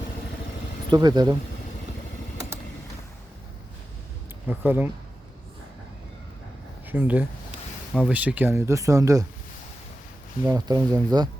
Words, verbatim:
Stop edelim. Bakalım. Şimdi mavi ışık yanıyordu. Söndü. Şimdi anahtarımız yanımızda.